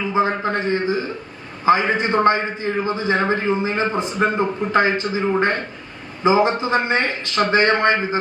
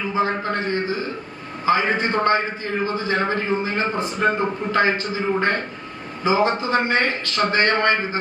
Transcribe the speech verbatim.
രൂപകൽപ്പന ചെയ്ത് ആയിരത്തി തൊള്ളായിരത്തി എഴുപത് ജനുവരി ഒന്നിന് പ്രസിഡന്റ് ഒപ്പിട്ടയച്ചതിലൂടെ ലോകത്ത് തന്നെ ശ്രദ്ധേയമായി